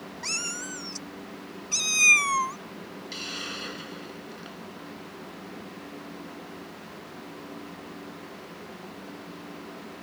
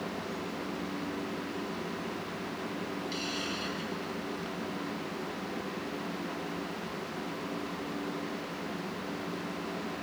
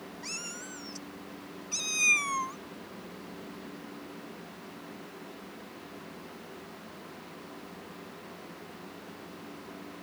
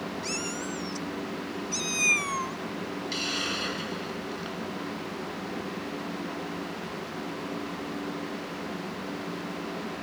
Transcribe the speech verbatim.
(no speech)